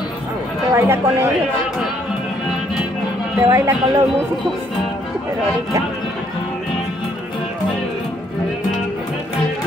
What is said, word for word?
Se baila con ellos. Se baila con los músicos. Verónica.